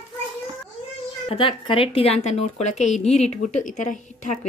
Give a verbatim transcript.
ಹದ ಕರೆಕ್ಟ್ ಇದೆ ಅಂತ ನೋಡ್ಕೊಳ್ಳೋಕ್ಕೆ ಈ ನೀರು ಇಟ್ಬಿಟ್ಟು ಈ ಥರ ಹಿಟ್ಟು ಹಾಕಬೇಕು.